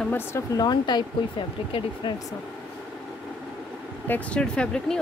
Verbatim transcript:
summer सिर्फ lawn type कोई fabric है डिफरेंट सा, टेक्सचर्ड फैब्रिक नहीं